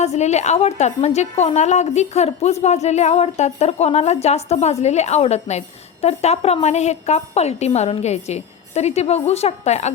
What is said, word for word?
भाजलेले आवडतात, म्हणजे कोणाला अगदी खरपूस भाजलेले आवडतात तर कोणाला जास्त भाजलेले आवडत नाहीत, तर त्याप्रमाणे हे काप पलटी मारून घ्यायचे. तर इथे बघू शकताय